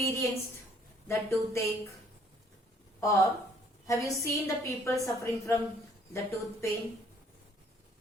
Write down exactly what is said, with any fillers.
experienced the toothache, or have you seen the people suffering from the tooth pain?